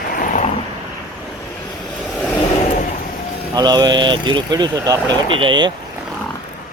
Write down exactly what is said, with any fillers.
હાલો હવે ધીરું પડ્યું છે તો આપણે વટી જઈએ.